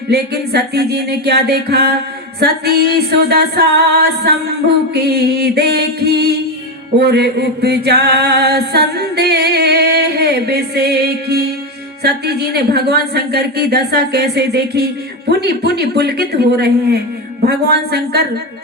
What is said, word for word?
लेकिन सती जी ने क्या देखा? सती सुदशा शंभु की देखी और उपजा संदेह बिसेखी। सती जी ने भगवान शंकर की दशा कैसे देखी? पुनि पुनि पुलकित हो रहे हैं। भगवान शंकर